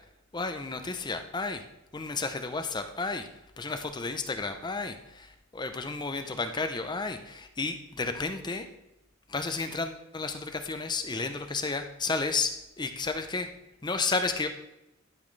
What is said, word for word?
¡Ay, una noticia! ¡Ay! Un mensaje de WhatsApp. ¡Ay! Pues una foto de Instagram. ¡Ay! Pues un movimiento bancario. ¡Ay! Y de repente vas así entrando en las notificaciones y leyendo lo que sea, sales y ¿sabes qué? No sabes que